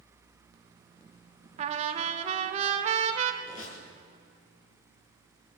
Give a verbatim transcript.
(no speech)